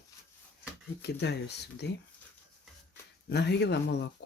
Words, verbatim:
Прикидаю сюди, нагріла молоко.